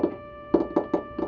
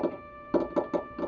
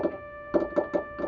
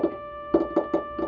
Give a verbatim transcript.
(no speech)